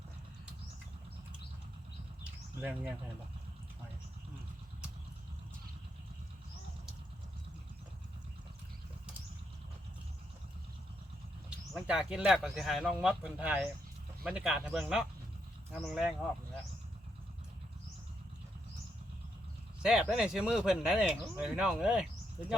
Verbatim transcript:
แรงยังไงบ้างหลังจากกินแรกก็จะหายน้องมดเป็นไทยบรรยากาศให้เบิ่งเนาะน้ำมันแรงออกเนี่ยแซ่บได้ในชื่อมือเพิ่นได้เนี่ยพี่น้องเอ้ย